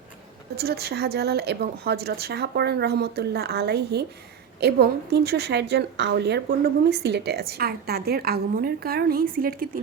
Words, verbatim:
হযরত শাহজালাল এবং হযরত শাহপরাণ রহমতুল্লাহ আলাইহি এবং তিনশো ষাট জন আউলিয়ার পূর্ণভূমি সিলেটে আছে। আর তাদের আগমনের কারণেই সিলেটকে